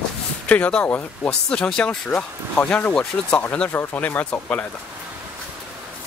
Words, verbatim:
这条道我我似曾相识啊，好像是我是早晨的时候从那边走过来的。